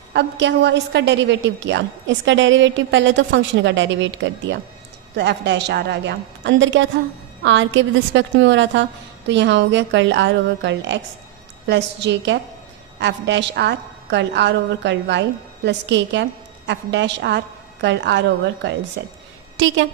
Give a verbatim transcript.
अब क्या हुआ, इसका डेरिवेटिव किया, इसका डेरिवेटिव पहले तो फंक्शन का डेरिवेट कर दिया तो एफ डैश आर आ गया। अंदर क्या था, आर के भी रिस्पेक्ट में हो रहा था तो यहाँ हो गया curl are over curl x plus J cap F dash are curl are over curl Y plus के cap F dash are curl are over curl Z. ठीक है,